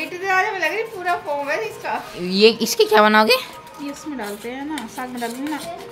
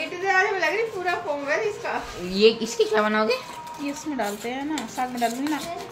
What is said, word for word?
लग रही पूरा फोम है इसका। ये इसके क्या बनाओगे? ये इसमें डालते हैं ना, साग में डालूंगी ना।